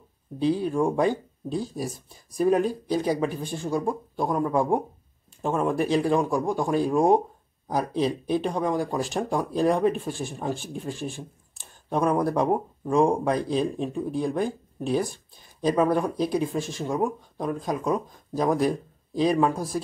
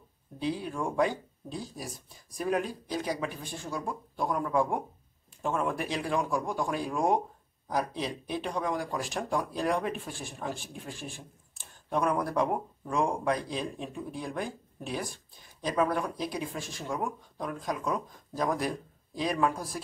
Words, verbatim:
D rho by D S. Similarly এলকে একবার differentiation করবো, তখন আমরা পাবো, তখন আমাদের এলকে যখন করবো তখন এই রো আর এল এইটা হবে আমাদের কনস্ট্যান্ট, তখন এল হবে ডিফারেন্সিয়েশন, আংশিক ডিফারেন্সিয়েশন, তখন আমাদের পাবো rho by L into DL by DS. এরপর আমরা যখন একে ডিফারেন্সিয়েশন করবো তখন খেয়াল করো যে আমাদের এর মানটা হচ্ছে